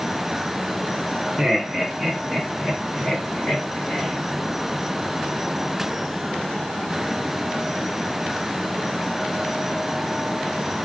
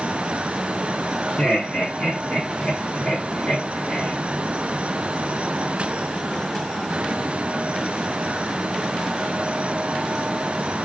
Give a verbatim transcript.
(no speech)